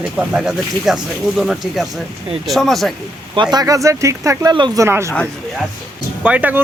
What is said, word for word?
কথা কাজে ঠিক আছে, ওজনও ঠিক আছে, সমস্যা কি? কথা কাজে ঠিক থাকলে লোকজন আসবে। কয়টা